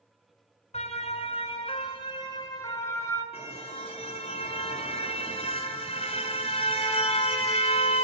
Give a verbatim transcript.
(no speech)